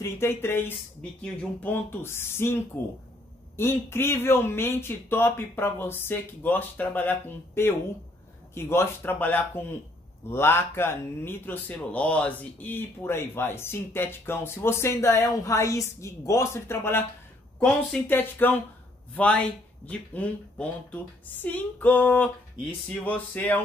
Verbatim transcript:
trinta e três, biquinho de um ponto cinco. Incrivelmente top para você que gosta de trabalhar com P U, que gosta de trabalhar com laca, nitrocelulose e por aí vai, sinteticão. Se você ainda é um raiz e gosta de trabalhar com sinteticão, vai de um ponto cinco. E se você é um